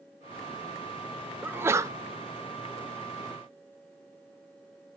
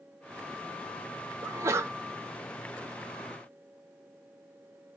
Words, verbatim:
(no speech)